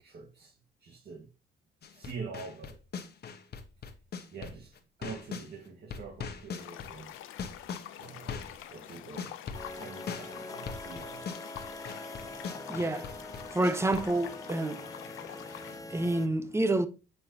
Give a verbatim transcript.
trips just to see it all, but yeah, just going through the different historical periods. Yeah, for example, um, in Idle